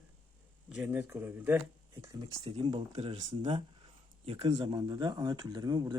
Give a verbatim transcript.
cennet görevi de eklemek istediğim balıklar arasında. Yakın zamanda da ana türlerimi burada